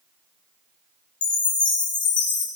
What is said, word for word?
(no speech)